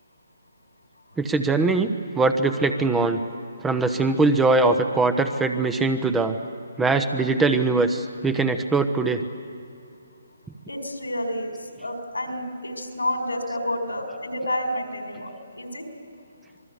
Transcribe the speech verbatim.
It's a journey worth reflecting on, from the simple joy of a quarter fed machine to the vast digital universe we can explore today.